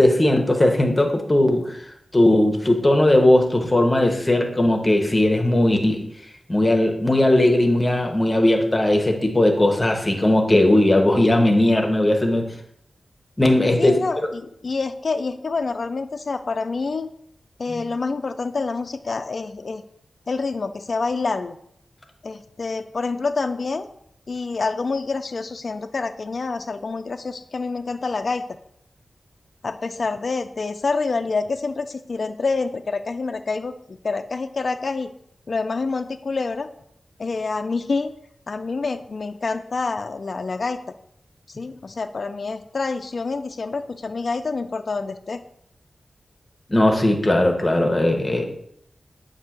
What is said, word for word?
se siento, o sea, siento que tu, tu, tu tono de voz, tu forma de ser, como que si eres muy, muy, al- muy alegre y muy, a- muy abierta a ese tipo de cosas, así como que, uy, ya voy a menearme, voy a hacerme, me- Sí, este, no, y, y es que, y es que, bueno, realmente, o sea, para mí eh, lo más importante en la música es, es el ritmo, que sea bailable. Este, por ejemplo, también, y algo muy gracioso, siendo caraqueña, es algo muy gracioso, es que a mí me encanta la gaita. A pesar de, de esa rivalidad que siempre existirá entre, entre Caracas y Maracaibo, y Caracas y Caracas, y lo demás es Monte y Culebra, eh, a mí, a mí me, me encanta la, la gaita, ¿sí? O sea, para mí es tradición en diciembre escuchar mi gaita, no importa dónde esté. no, sí, claro, claro. eh, eh,